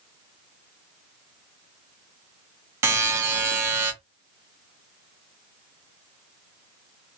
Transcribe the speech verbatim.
(no speech)